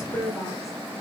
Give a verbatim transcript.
Spirit box.